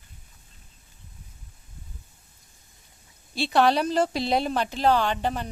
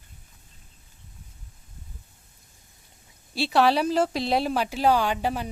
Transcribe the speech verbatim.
ఈ కాలంలో పిల్లలు మట్టిలో ఆడడం